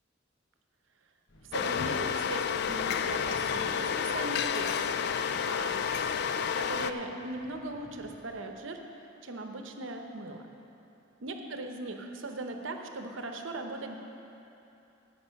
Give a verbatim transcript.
Немного лучше растворяют жир, чем обычное мыло. Некоторые из них созданы так, чтобы хорошо работать